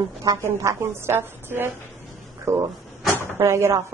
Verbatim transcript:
Packing, packing stuff today? Cool. When I get off